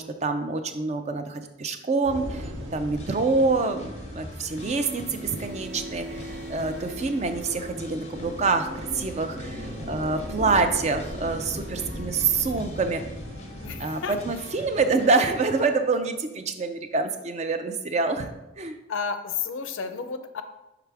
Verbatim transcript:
что там очень много надо ходить пешком, там метро, все лестницы бесконечные, э, то в фильме они все ходили на каблуках, красивых э, платьях, э, с суперскими сумками. А, поэтому фильм это, да, поэтому это был нетипичный американский, наверное, сериал. А, слушай, ну вот